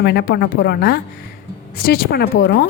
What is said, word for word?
நம்ம என்ன பண்ண போகிறோன்னா ஸ்டிச் பண்ண போகிறோம்.